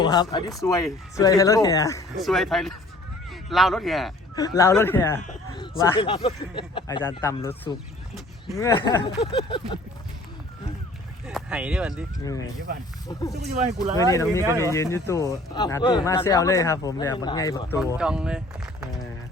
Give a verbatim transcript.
ครับอันนี้ซวยซวยไทยรถแห่ซวยไทยลาวรถแห่ลาวรถแห่ว่าอาจารย์ตำรถซุปไห้ด้วยวันดิไห้ด้วยวันซุปยี่วันกูล้างนี่น้องนี่ก็ยืนอยู่ตู้หน้าตู้มาเซลเลยครับผมแบบมันง่ายประตูจองเลย